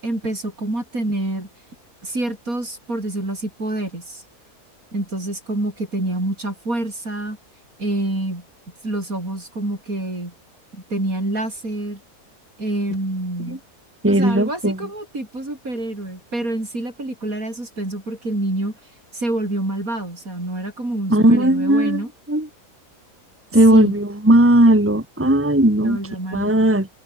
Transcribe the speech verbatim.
empezó como a tener ciertos, por decirlo así, poderes. Entonces como que tenía mucha fuerza, eh, los ojos como que tenían láser, em, o Qué sea, algo así loco. como tipo superhéroe, pero en sí la película era de suspenso porque el niño se volvió malvado, o sea, no era como un superhéroe Ah, bueno, se sí, volvió malo. Ay, se no, qué volvió malo. mal.